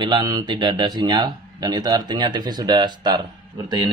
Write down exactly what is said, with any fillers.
Tampilan tidak ada sinyal dan itu artinya T V sudah start seperti ini.